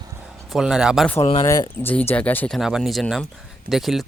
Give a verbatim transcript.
ফলনারে আবার ফলনারে যেই জায়গা সেখানে আবার নিজের নাম দেখিলে